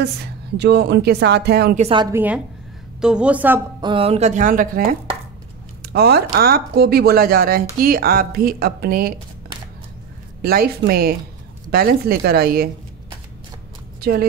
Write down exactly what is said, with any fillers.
जो उनके साथ हैं, उनके साथ भी हैं, तो वो सब उनका ध्यान रख रहे हैं। और आपको भी बोला जा रहा है कि आप भी अपने लाइफ में बैलेंस लेकर आइए। चलिए।